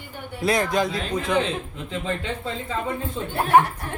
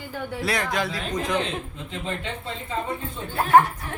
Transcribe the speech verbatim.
ले जल्दी पूछो तो बैठे पहले काबर नहीं सोचा